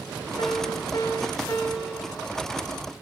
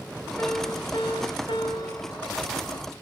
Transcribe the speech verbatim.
(no speech)